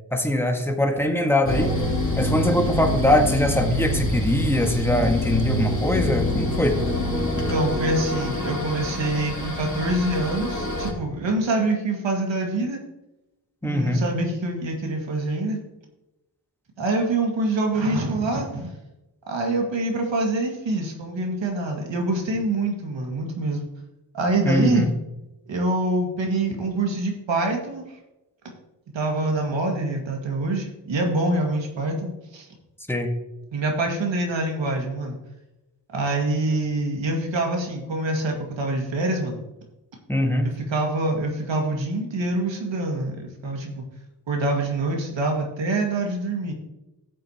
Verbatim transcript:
Assim, acho que você pode até emendar aí, mas quando você foi pra faculdade, você já sabia que você queria, você já entendia alguma coisa? Como que foi? Então, foi assim, eu comecei com quatorze anos, tipo, eu não sabia o que fazer da vida, não Uhum. sabia o que que eu ia querer fazer ainda. Aí eu vi um curso de algoritmo lá, aí eu peguei pra fazer e fiz, como quem não quer nada. E eu gostei muito, mano, muito mesmo. Aí daí, Uhum. eu peguei um curso de Python, que tava na moda e tá até hoje, e é bom realmente Python, Sei. e me apaixonei na linguagem, mano. Aí e eu ficava assim, como essa época eu tava de férias, mano, Uhum. eu ficava, eu ficava o dia inteiro estudando. Eu ficava, tipo, acordava de noite, estudava até na hora de dormir.